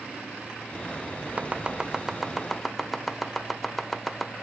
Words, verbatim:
(no speech)